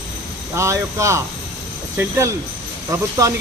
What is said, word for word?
ఆ యొక్క సెంట్రల్ ప్రభుత్వానికి